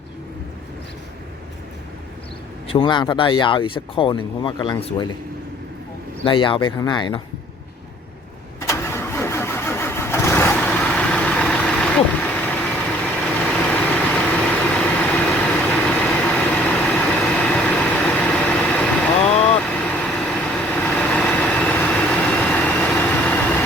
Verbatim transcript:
ช่วงล่างถ้าได้ยาวอีกสักข้อหนึ่งผมว่ากำลังสวยเลยได้ยาวไปข้างหน้าเนาะ